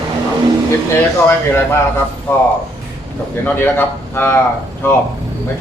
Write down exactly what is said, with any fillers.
คลิปนี้ก็ไม่มีอะไรมากนะครับก็จบเพียงเท่านี้แล้วครับถ้าชอบ